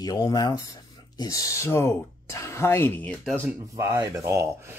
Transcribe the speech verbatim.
eel mouth is so tiny, it doesn't vibe at all.